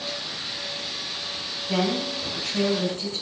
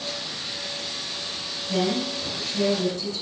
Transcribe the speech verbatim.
Then, the trail lifted